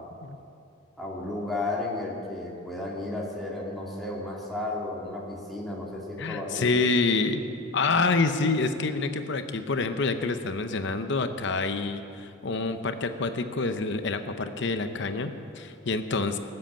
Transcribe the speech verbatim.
a un lugar en el que puedan ir a hacer, no sé, un asado, una piscina, no sé si esto lo hacen allá. Sí, ay, sí, es que mira que por aquí, por ejemplo, ya que lo estás mencionando, acá hay un parque acuático, es el, el Acuaparque de la Caña, y entonces